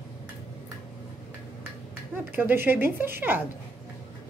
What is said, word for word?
É porque eu deixei bem fechado.